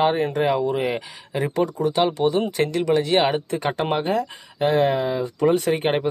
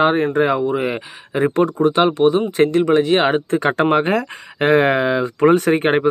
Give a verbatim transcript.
என்ற ஒரு ரிப்போர்ட் கொடுத்தால் போதும், செந்தில் பாலாஜியை அடுத்த கட்டமாக புழல் சிறைக்கு அடைப்பது